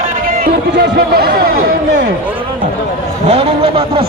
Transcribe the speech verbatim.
పూర్తి చేసుకుంటే మాత్రం